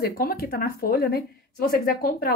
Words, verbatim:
Como aqui tá na folha, né? Se você quiser comprar